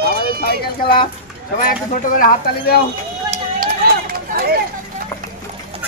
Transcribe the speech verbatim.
আমাদের সাইকেল খেলা, সবাই একটু ছোট করে হাততালি দাও।